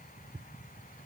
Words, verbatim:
(no speech)